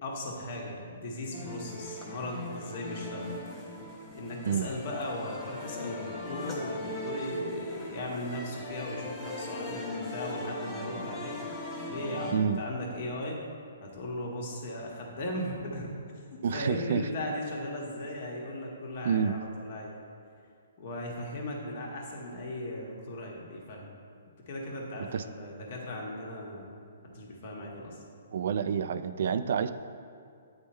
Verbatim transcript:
ابسط حاجه ديزيز بروسيس، مرض ازاي بيشتغل، انك مم. تسال بقى وتروح تسال الدكتور والدكتور يعمل نفسه فيها ويشوف نفسه على البتاع لحد ما يرد عليك. ليه يا عم انت مم. عندك اي اي؟ هتقول له بص يا خدام فاهم البتاع دي شغاله ازاي، هيقول لك كل حاجه مم. على طول عادي، وهيفهمك من احسن من اي دكتور هيبقى بيفهم. كده كده انت عارف انت س- الدكاتره عندنا محدش بيفهم عادي اصلا. ولا اي حاجه، انت يعني انت عايز